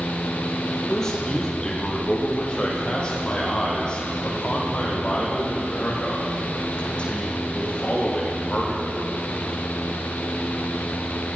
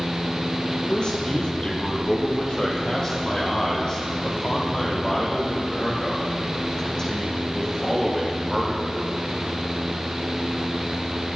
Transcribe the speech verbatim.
This newspaper opened which I cast my eyes upon my arrival in America, contained the following article.